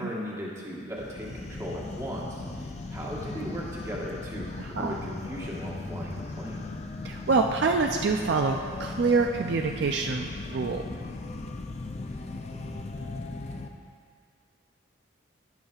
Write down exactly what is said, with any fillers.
needed to uh, take control at once. How do they work together to avoid confusion while flying the plane? Well, pilots do follow clear communication rules.